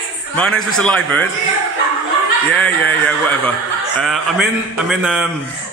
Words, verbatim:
My name's Mister Lightbird. Yeah, yeah, yeah, whatever. Uh, I'm in, I'm in, um,